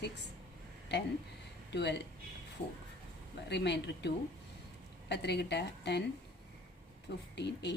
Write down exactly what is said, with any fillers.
six, ten, twelve, four. Remainder two. ten, fifteen, eighteen.